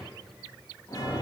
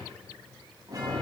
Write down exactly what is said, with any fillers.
(no speech)